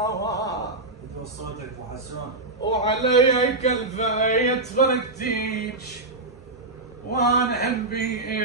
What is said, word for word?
صوتك وحسون وعليك الفايت فرقتيج وانا حبي